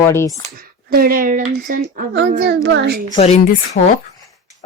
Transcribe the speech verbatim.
bodies. The redemption of our bodies. For in this hope